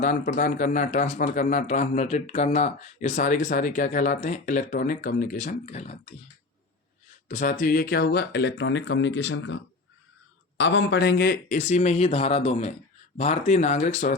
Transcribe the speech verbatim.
आदान प्रदान करना, ट्रांसफ़र करना, ट्रांसमिट करना, ये सारे के सारे क्या कहलाते हैं? इलेक्ट्रॉनिक कम्युनिकेशन कहलाती है। तो साथियों ये क्या हुआ? इलेक्ट्रॉनिक कम्युनिकेशन का। अब हम पढ़ेंगे इसी में ही धारा दो में भारतीय नागरिक सुरक्षा